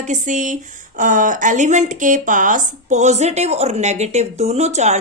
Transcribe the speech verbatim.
किसी एलिमेंट के पास पॉजिटिव और नेगेटिव दोनों चार्ज